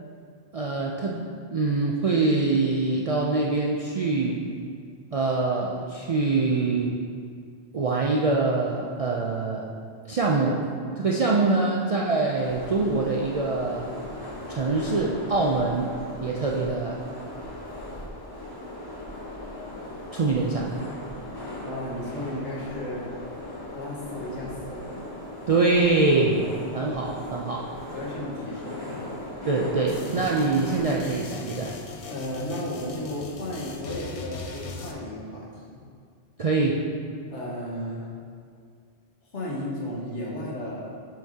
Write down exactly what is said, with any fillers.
呃，特嗯会到那边去，呃，去玩一个呃项目。这个项目呢，在中国的一个城市澳门也特别的出名的一个项目。啊，你说的应该是拉斯维加斯。对，很好，很好。对对，那你现在可以想一个。呃，那我们就换一个，换一个话题。可以。呃，换一种野外的